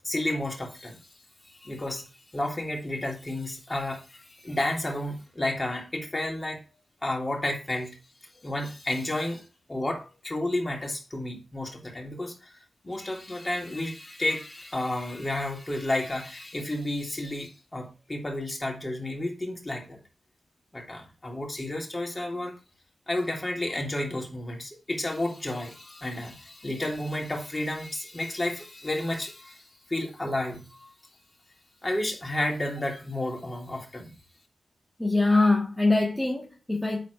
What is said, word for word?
silly most often because laughing at little things, uh, dance alone, like uh, it felt like uh, what I felt, even enjoying what truly matters to me most of the time because most of the time we take uh, we have to like uh, if you be silly, uh, people will start judge me. We think like that, but uh, about serious choice of work, I would definitely enjoy those moments. It's about joy and a little moment of freedom makes life very much feel alive. I wish I had done that more uh, often. Yeah, and I think if I